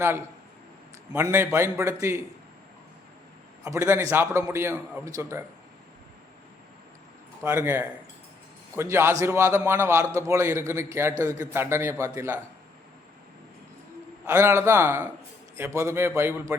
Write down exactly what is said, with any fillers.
ஆனால் மண்ணை பயன்படுத்தி அப்படி தான் நீ சாப்பிட முடியும் அப்படின்னு சொல்கிறார். பாருங்கள், கொஞ்சம் ஆசீர்வாதமான வார்த்தை போல் இருக்குன்னு கேட்டதுக்கு தண்டனையை பார்த்தீங்களா? அதனால தான் எப்போதுமே பைபிள் படி